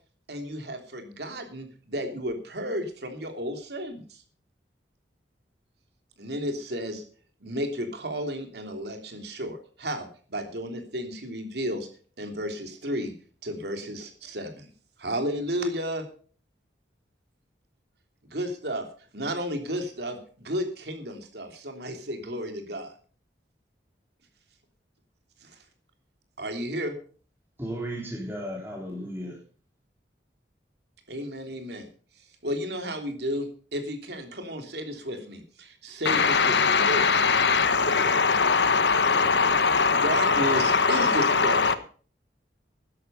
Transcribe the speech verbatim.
and you have forgotten that you were purged from your old sins. And then it says, make your calling and election sure. How? By doing the things he reveals in verses three to verses seven. Hallelujah. Good stuff. Not only good stuff, good kingdom stuff. Somebody say glory to God. Are you here? Glory to God. Hallelujah. Amen, amen. Well, you know how we do. If you can, come on, say this with me. Say this with me. Darkness is dispelled